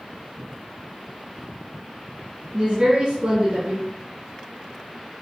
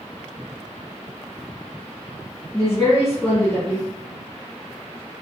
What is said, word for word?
It is very splendid of you.